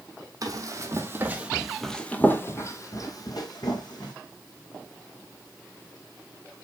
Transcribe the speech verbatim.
(no speech)